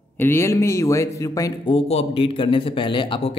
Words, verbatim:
Realme U I three point ओ को update करने से पहले आपको